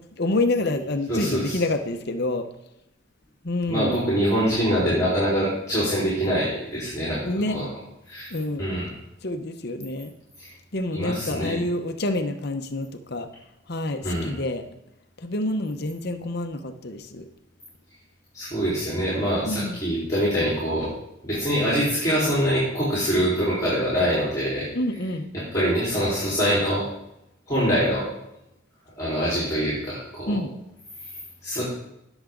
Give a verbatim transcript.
思いながらあのついてできなかったですけど、うん、まあ僕日本人なんでなかなか挑戦できないですね。なんかね、うん、うん、そうですよね。でもなんかああいうお茶目な感じのとか、はい、好きで、うん、食べ物も全然困らなかったです。そうですよね。まあさっき言ったみたいにこう別に味付けはそんなに濃くする文化ではないので、うんうん、やっぱりねその素材の本来のあの味というかこう、うん、そ